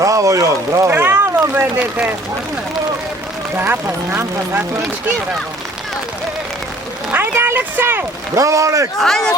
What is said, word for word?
Браво, Йон, браво! Браво, видите! Да, познам, познам. Айде, Алексе! Браво, Алекс!